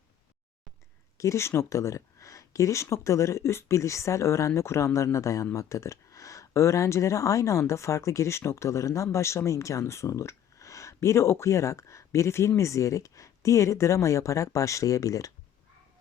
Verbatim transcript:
Giriş noktaları. Giriş noktaları üst bilişsel öğrenme kuramlarına dayanmaktadır. Öğrencilere aynı anda farklı giriş noktalarından başlama imkanı sunulur. Biri okuyarak, biri film izleyerek, diğeri drama yaparak başlayabilir.